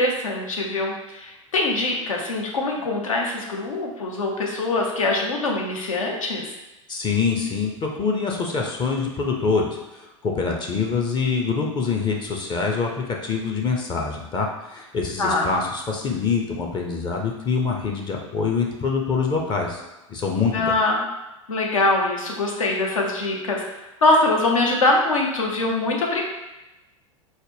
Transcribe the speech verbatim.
Interessante, viu? Tem dica, assim, de como encontrar esses grupos ou pessoas que ajudam iniciantes? Sim, sim. Procure associações de produtores, cooperativas e grupos em redes sociais ou aplicativos de mensagem, tá? Esses Tá. espaços facilitam o aprendizado e criam uma rede de apoio entre produtores locais. Isso é muito bom. Ah, legal isso, gostei dessas dicas. Nossa, elas vão me ajudar muito, viu? Muito obrigada.